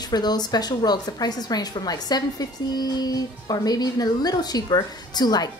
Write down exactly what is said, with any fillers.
for those special rugs. The prices range from like seven fifty or maybe even a little cheaper to like